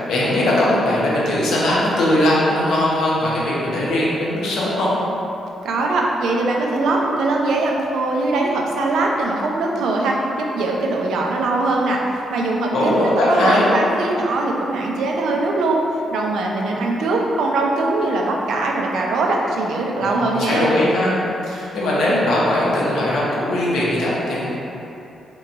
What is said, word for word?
Bạn nghĩ là có một mẹo nào để giữ salad nó tươi lâu, nó ngon hơn ngoài cái việc mình để riêng cái nước sốt không? Có đó, vậy thì bạn có thể lót một cái lớp giấy ăn khô dưới đáy hộp salad để mà hút nước thừa ha, giúp giữ cái độ giòn nó lâu hơn nè. Và dùng hộp kín Ồ, để cách tối hay. ưu khí nhỏ thì cũng hạn chế cái hơi nước luôn. Rau mềm thì nên ăn trước, còn rau cứng như là bắp cải và cà rốt á, sẽ giữ được lâu hơn Mình sẽ nha. lưu ý ha. Nhưng mà nếu mình bảo quản từng loại rau củ riêng biệt thì